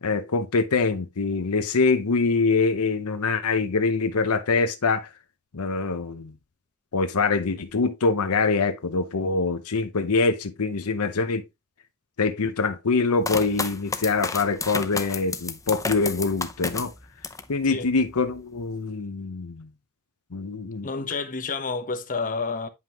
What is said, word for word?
eh, competenti, le segui e, e non hai grilli per la testa, eh, puoi fare di tutto, magari ecco, dopo cinque, dieci, quindici immersioni sei più tranquillo, puoi iniziare a fare cose un po' più evolute, no? Quindi ti Sì. dico, mm, mm, Non c'è, diciamo, questa